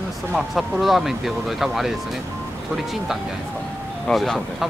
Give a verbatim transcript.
まあ札幌ラーメンっていうことで多分あれですよね。鶏チンタンじゃないですか。ああでしょうね。多分